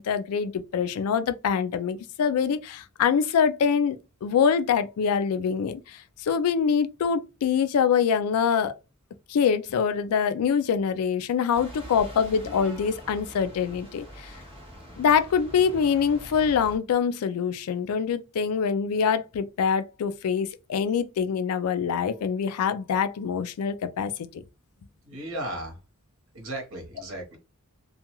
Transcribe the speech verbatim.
the Great Depression or the pandemic. It's a very uncertain world that we are living in. So we need to teach our younger kids or the new generation how to cope up with all these uncertainty. That could be meaningful long term solution, don't you think? When we are prepared to face anything in our life and we have that emotional capacity. Yeah, exactly, exactly.